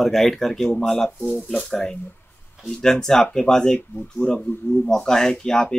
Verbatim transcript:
और गाइड करके वो माल आपको उपलब्ध कराएंगे। इस ढंग से आपके पास एक भूतपूर्व मौका है कि आप